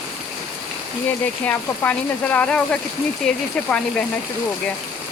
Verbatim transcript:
ये देखें, आपको पानी नज़र आ रहा होगा, कितनी तेज़ी से पानी बहना शुरू हो गया।